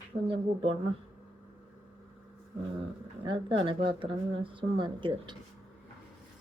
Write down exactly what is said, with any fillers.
கொஞ்சம் கூட்டோன்னா அதுதானே பாத்திரம் சும்மா நிற்கிறது.